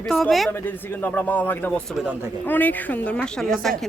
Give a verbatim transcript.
তবে অনেক সুন্দর মাশাআল্লাহ দেখেন